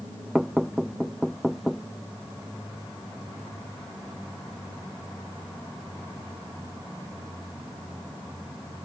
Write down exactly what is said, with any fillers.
(no speech)